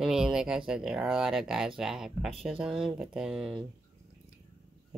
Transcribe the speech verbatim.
I mean, like I said, there are a lot of guys that I have crushes on, but then